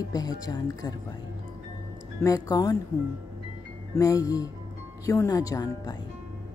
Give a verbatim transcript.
पहचान करवाई। मैं कौन हूँ मैं ये क्यों ना जान पाई।